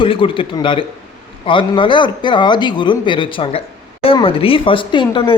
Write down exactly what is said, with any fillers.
சொல்லி கொடுத்துட்டு இருந்தார். அதனால அவர் பேர் ஆதிகுருன்னு பேர் வச்சாங்க. அதே மாதிரி ஃபஸ்ட்டு இன்டர்நேஷ்னல்